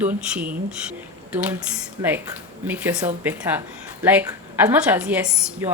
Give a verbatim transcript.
don't change, don't like make yourself better. Like, as much as yes, you're